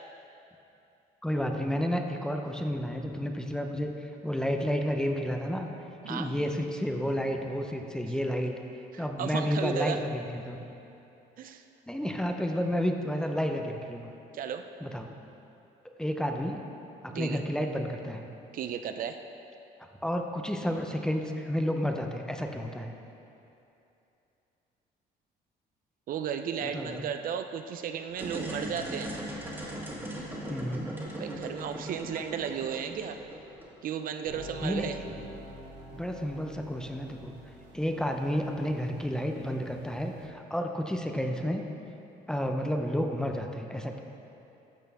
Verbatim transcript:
कोई बात नहीं, मैंने ना एक और क्वेश्चन बनाया जो तुमने पिछली बार मुझे वो लाइट लाइट का गेम खेला था ना, कि हाँ ये स्विच से वो लाइट, वो स्विच से ये लाइट। तो अब अब मैं भी इस मौका भी बार दे दो। लाइट का गेम खेलता हूँ। नहीं नहीं, हाँ तो इस बार मैं भी तुम्हारे साथ लाइट का गेम खेलूंगा। चलो। बताओ। एक आदमी अपने ठीक घर है। की लाइट बंद करता है, ठीक है, कर रहा है। और कुछ ही सब सेकंड्स में लोग मर जाते हैं, ऐसा क्यों होता है? वो घर की लाइट बताओ बंद बताओ। करता है और कुछ ही सेकंड में लोग मर जाते हैं। हम्म। भाई घर में ऑक्सीजन सिलेंडर लगे हुए हैं क्या, कि वो बंद करो सब मर नहीं गए? नहीं, बड़ा सिंपल सा क्वेश्चन है, देखो। एक आदमी अपने घर की लाइट बंद करता है और कुछ ही सेकंड्स में अ, मतलब लोग मर जाते हैं, ऐसा क्यों?